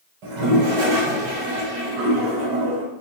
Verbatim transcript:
(no speech)